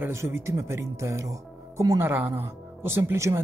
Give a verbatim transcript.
le sue vittime per intero, come una rana, o semplicemente